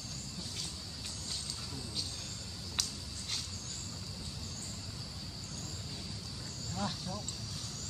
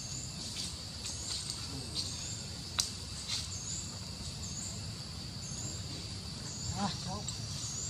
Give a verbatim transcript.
Ah,